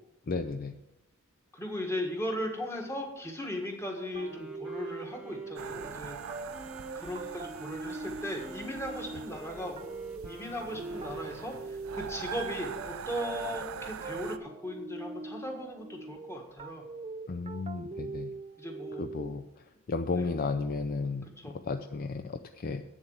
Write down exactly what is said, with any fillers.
네네네. 그리고 이제 이거를 통해서 기술 이민까지 좀 고려를 하고 있잖아요. 이제 그런 것까지 고려를 했을 때 이민하고 싶은 나라가 이민하고 싶은 나라에서 그 직업이 어떻게 대우를 받고 있는지를 한번 찾아보는 것도 좋을 것 같아요. 음, 네네. 이제 그 뭐 뭐 네, 연봉이나 아니면은 뭐 그쵸. 나중에 어떻게